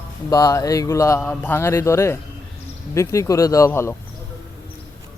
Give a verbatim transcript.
বা এইগুলা ভাঙারি দরে বিক্রি করে দেওয়া ভালো।